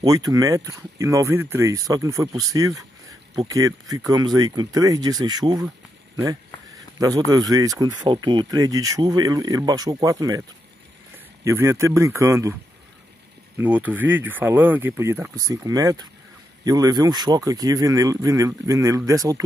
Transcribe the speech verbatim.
oito metros e noventa e três. Só que não foi possível, porque ficamos aí com três dias sem chuva, né? Das outras vezes, quando faltou três dias de chuva, ele, ele baixou quatro metros. Eu vim até brincando no outro vídeo, falando que ele podia estar com cinco metros. Eu levei um choque aqui, vendo ele, vendo ele, vendo ele dessa altura.